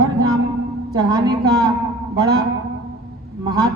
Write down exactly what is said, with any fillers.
जाम चढ़ाने का बड़ा महत्व